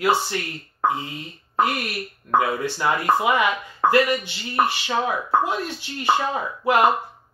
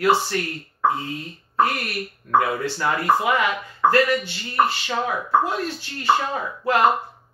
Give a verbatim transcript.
you'll see E, E, notice not E flat, then a G sharp. What is G sharp? Well,